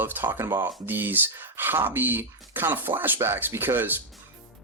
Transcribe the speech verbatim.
of talking about these hobby kind of flashbacks, because